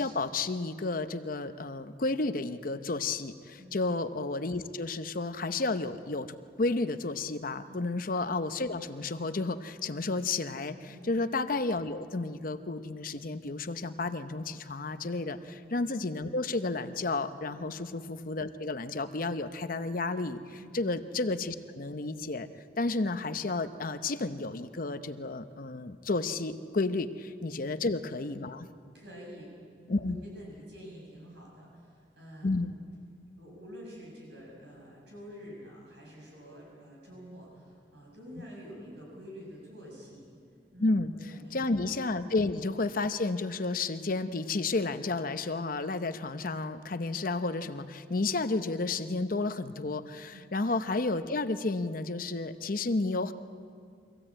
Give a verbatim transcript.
要保持一个这个呃规律的一个作息。就呃我的意思就是说，还是要有有规律的作息吧，不能说啊我睡到什么时候就什么时候起来，就是说大概要有这么一个固定的时间，比如说像八点钟起床啊之类的，让自己能够睡个懒觉，然后舒舒服服的睡个懒觉，不要有太大的压力。这个这个其实很能理解，但是呢，还是要呃基本有一个这个嗯、呃作息规律，你觉得这个可以吗？可以，我觉得你的建议挺好的。嗯，嗯无无论是这个呃周日呢，还是说呃周末，呃，都应该有一个规律的作息。嗯，这样一下对你就会发现，就是说时间比起睡懒觉来说哈，赖在床上看电视啊或者什么，你一下就觉得时间多了很多。然后还有第二个建议呢，就是其实你有